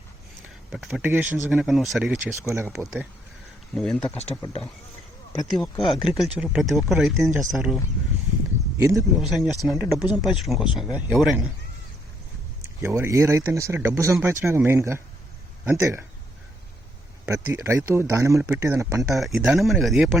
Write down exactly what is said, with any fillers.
But fertigations కనుక నువ్వు సరిగా చేసుకోలేకపోతే నువ్వు ఎంత కష్టపడ్డావు. ప్రతి ఒక్క అగ్రికల్చర్ ప్రతి ఒక్క రైతు ఏం చేస్తారు, ఎందుకు వ్యవసాయం చేస్తున్నారంటే డబ్బు సంపాదించడం కోసంగా. ఎవరైనా ఎవరు ఏ రైతు అయినా సరే డబ్బు సంపాదించినాక మెయిన్గా, అంతేగా. ప్రతి రైతు దానిమ్మలు పెట్టి ఏదైనా పంట, ఈ దానిమ్మనే కాదు ఏ పంట